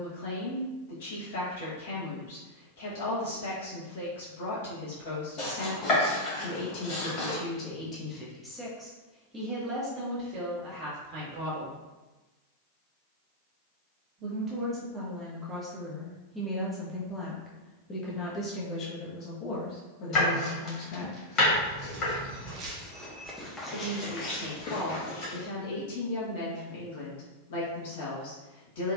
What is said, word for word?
Maclean, the chief factor at Kamloops, kept all the specks and flakes brought to his post as samples from eighteen fifty-two to eighteen fifty-six, he had less than would fill a half-pint bottle. Looking towards the ploughland across the river, he made out something black, but he could not distinguish whether it was a horse or the bearers on horseback. When he reached Saint Paul, they found eighteen young men from England, like themselves, diligently